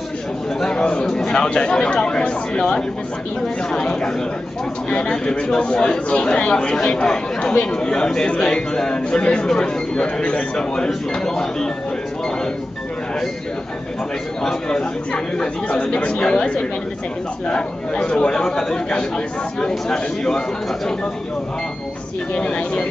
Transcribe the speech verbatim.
Now check the slot, the speed was high, and I had to throw more three times to get to win. This was a bit slower, so it went in the second slot. So whatever color you calibrate, that is your color. So you get an idea.